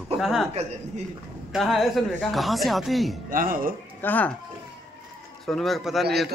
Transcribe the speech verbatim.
कहाँ कहाँ है सोनू? कहाँ से आते हैं? कहाँ हो? कहाँ सोनू का पता नहीं है।